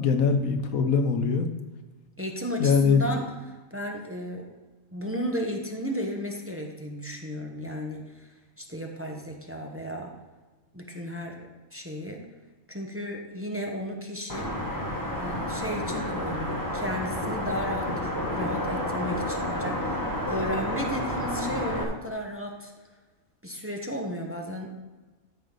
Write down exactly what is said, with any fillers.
genel bir problem oluyor. Eğitim açısından yani, ben e, bunun da eğitimini verilmesi gerektiğini düşünüyorum. Yani işte yapay zeka veya bütün her şeyi. Çünkü yine onu kişi şey için kullanıyor, kendisini daha rahat, rahat ettirmek için olacak. Öğrenme dediğimiz şey öyle o kadar rahat bir süreç olmuyor. Bazen